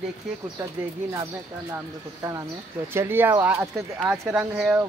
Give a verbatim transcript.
देखिए कुत्ता देगी नाम है, क्या नाम का कुत्ता नाम है। तो चलिए आज का आज का रंग है